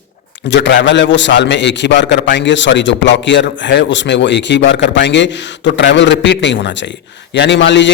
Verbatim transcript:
जो ट्रैवल है वो साल में एक ही बार कर पाएंगे, सॉरी जो ब्लॉक ईयर है उसमें वो एक ही बार कर पाएंगे, तो ट्रैवल रिपीट नहीं होना चाहिए। यानी मान लीजिए